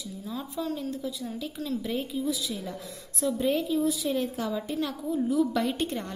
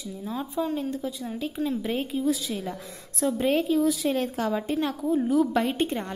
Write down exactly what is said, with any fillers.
Not found ఎందుకు వచ్చిందంటే ఇక్కడ నేను బ్రేక్ యూజ్ చేయలే. సో బ్రేక్ యూజ్ చేయలేదు కాబట్టి నాకు లూప్ బయటికి రాలేదు.